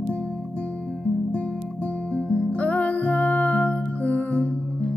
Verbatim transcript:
(no speech)